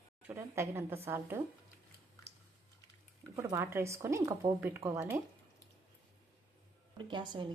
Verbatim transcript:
చూడండి తగినంత సాల్ట్. ఇప్పుడు వాటర్ వేసుకొని ఇంకా పోపు పెట్టుకోవాలి. ఇప్పుడు గ్యాస్ వెలిగి